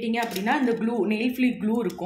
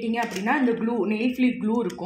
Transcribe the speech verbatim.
அப்படின்னா இந்த clue nail flick clue இருக்கும்.